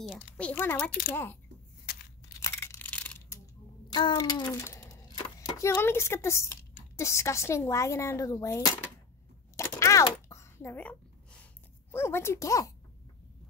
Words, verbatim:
Yeah. Wait, hold on. What you get? Um. Here, let me just get this disgusting wagon out of the way. Ow! There we go. Ooh, what'd you get?